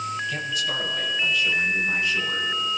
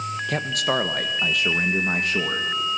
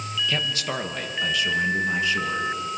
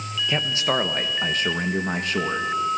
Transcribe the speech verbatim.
Captain Starlight, I surrender my sword.